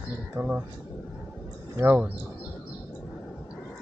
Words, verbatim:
Então, não. Ya, bueno.